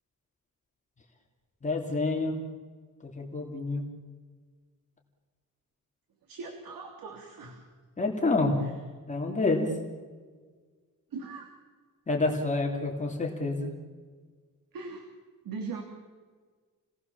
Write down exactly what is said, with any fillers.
Desenho, tu que é bobinho. Tinha tantos. Então, é um deles. É da sua época, com certeza. Deixa eu